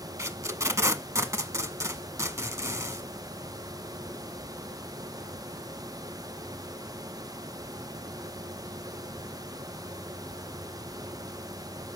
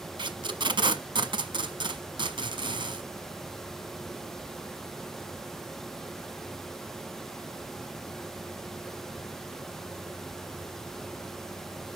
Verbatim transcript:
(no speech)